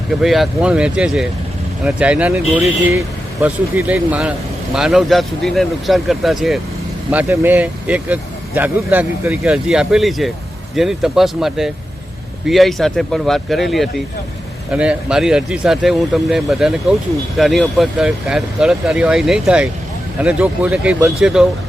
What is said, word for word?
કે ભાઈ આ કોણ વેચે છે અને ચાઇનાની દોરીથી પશુથી લઈને માનવજાત સુધીને નુકસાન કરતા છે. માટે મેં એક જાગૃત નાગરિક તરીકે અરજી આપેલી છે, જેની તપાસ માટે પીઆઈ સાથે પણ વાત કરેલી હતી. અને મારી અરજી સાથે હું તમને બધાને કહું છું કે આની ઉપર કડક કાર્યવાહી નહીં થાય અને જો કોઈને કંઈ બનશે તો